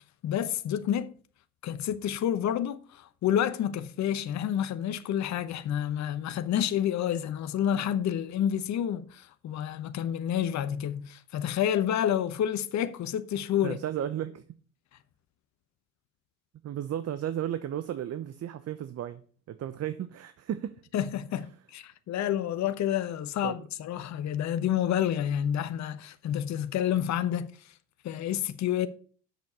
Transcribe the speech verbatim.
بس دوت نت كانت ست شهور برضه، والوقت ما كفاش يعني. احنا ما خدناش كل حاجة، احنا ما ما خدناش اي بي ايز، احنا وصلنا لحد الام في سي وما ما كملناش بعد كده. فتخيل بقى لو فول ستاك وست انا شهور مش عايز اقول لك بالظبط، انا مش عايز اقول لك انه وصل للام في سي حرفيا في اسبوعين، انت متخيل؟ لا الموضوع كده صعب طب بصراحة كده، دي مبالغة يعني. ده احنا، ده انت بتتكلم في عندك في اس كيو